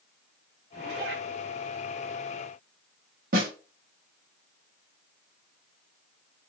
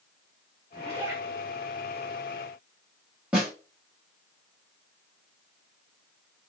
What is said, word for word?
(no speech)